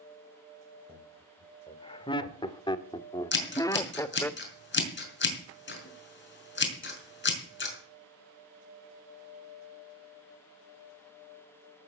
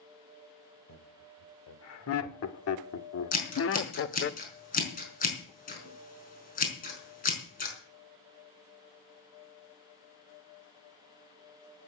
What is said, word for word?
(no speech)